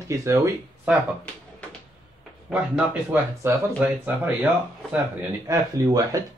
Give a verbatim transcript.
كيساوي صفر. واحد ناقص واحد صفر زائد صفر هي صفر، يعني اف لواحد